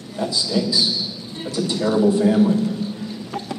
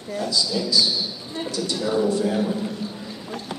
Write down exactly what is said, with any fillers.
That stinks. That's a terrible family.